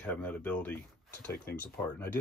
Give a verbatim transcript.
having that ability to take things apart. And I did